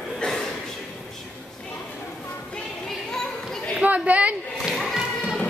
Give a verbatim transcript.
Come on, Ben.